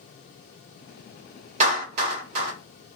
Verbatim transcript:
(no speech)